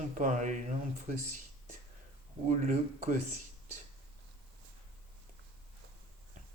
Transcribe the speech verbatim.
par les lymphocytes ou leucocytes.